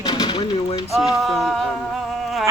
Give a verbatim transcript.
When you went to uh, film, um,